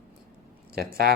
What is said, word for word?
จะสร้าง